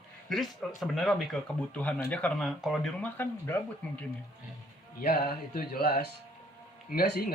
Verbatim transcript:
Jadi sebenarnya lebih ke kebutuhan aja, karena kalau di rumah kan gabut mungkin ya. Iya, itu jelas. Enggak sih.